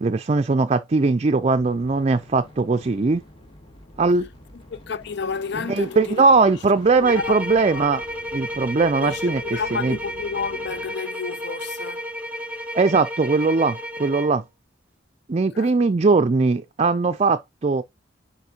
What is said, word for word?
le persone sono cattive in giro quando non è affatto così. Al... Ho capito, praticamente. Il, no, il problema è il problema. Il problema, Martino, è che se ne... Esatto, quello là, quello là. Nei primi giorni hanno fatto